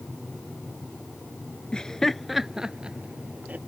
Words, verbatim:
(no speech)